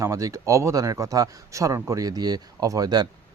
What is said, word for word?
সামাজিক অবদানের কথা স্মরণ করিয়ে দিয়ে অভয় দেন।